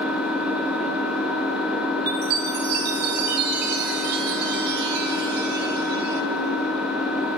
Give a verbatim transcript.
(no speech)